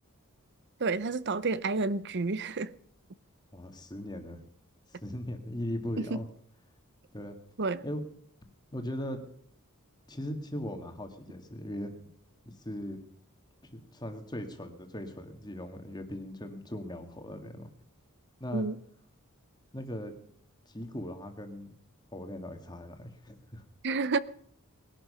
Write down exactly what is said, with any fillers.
对，它是导电 I N G。哇，十年了，十年了屹立不摇。对，对，哎，我觉得其实其实我蛮好奇一件事，因为是算是最纯的最纯的基隆人，因为毕竟就住苗口那边嘛。那嗯，那个吉古拉跟火炼到底差在哪里？